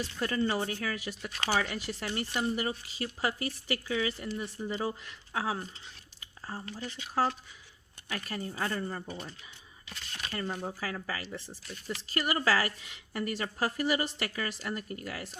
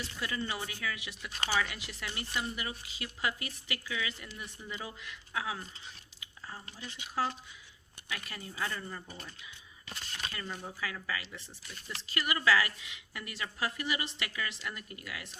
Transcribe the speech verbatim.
Just put a note in here. It's just a card, and she sent me some little cute puffy stickers in this little um um what is it called? I can't even I don't remember what I can't remember what kind of bag this is, but this cute little bag, and these are puffy little stickers, and look at you guys.